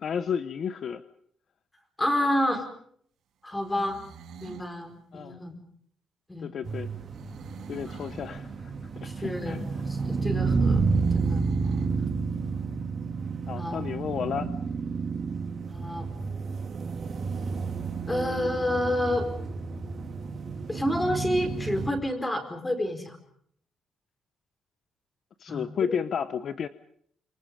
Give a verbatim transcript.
答案是银河。啊，好吧，明白了，银河。对对对，有点抽象。是这个河，真的。好，到你问我了。好。呃，什么东西只会变大，不会变小？只会变大，不会变。